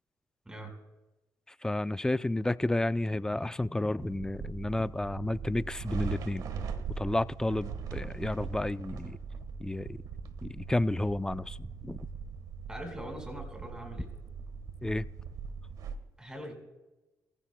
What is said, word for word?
Ja. فانا شايف ان ده كده يعني هيبقى احسن قرار، بان ان انا ابقى عملت ميكس بين الاتنين، وطلعت طالب يعرف بقى ي... ي... يكمل هو مع نفسه. عارف لو انا صانع قرار هعمل ايه؟ ايه؟ هلغي